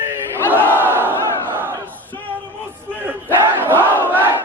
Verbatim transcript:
(no speech)